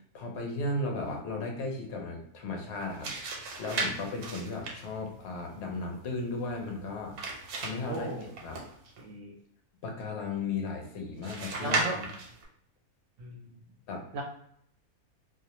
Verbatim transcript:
พอไปที่นั่นเราแบบว่าเราได้ใกล้ชิดกับธรรมชาติครับแล้วผมก็เป็นคนที่แบบชอบอ่าดำน้ำตื้นด้วยมันก็ทำให้เราได้เห็นแบบปะการังมีหลายสีมากเลยแบบ